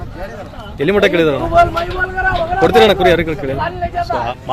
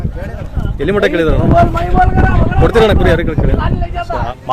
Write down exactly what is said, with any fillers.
ಎಲ್ಲಿ ಮಟ್ಟ ಕೇಳಿದ್ರು ಕೊಡ್ತೀರಣ್ಣ ಕುರಿ ಯಾರು ಕೇಳಿದ್ರು?